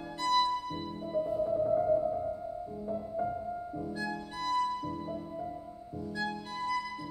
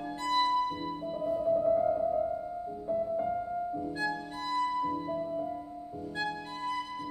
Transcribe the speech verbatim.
(no speech)